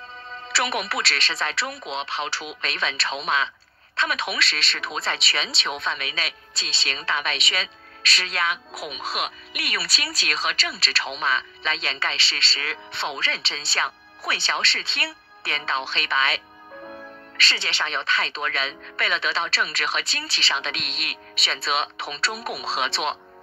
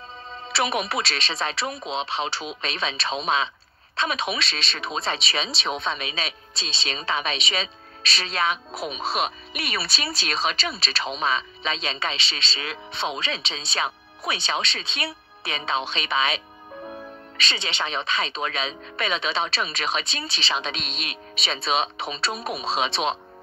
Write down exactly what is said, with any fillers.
中共不只是在中国抛出维稳筹码，他们同时试图在全球范围内进行大外宣、施压、恐吓，利用经济和政治筹码来掩盖事实、否认真相、混淆视听、颠倒黑白。世界上有太多人为了得到政治和经济上的利益，选择同中共合作。